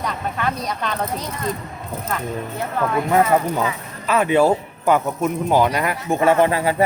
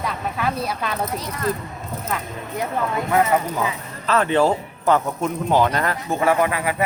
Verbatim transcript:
ดักนะคะมีอาการเราถึงจะกินค่ะขอบคุณมากครับคุณหมออ้าวเดี๋ยวฝากขอบคุณคุณหมอนะฮะบุคลากรทางการแพทย์